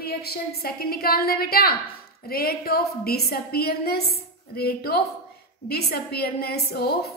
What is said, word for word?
Reaction. Second निकालना है बेटा, rate of डिसअपियरनेस, rate of डिसअपियरनेस of